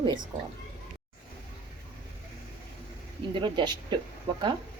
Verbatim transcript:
వేసుకోవాలి. ఇందులో జస్ట్ ఒక